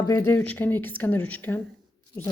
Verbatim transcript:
A B D üçgeni, ikizkenar üçgen.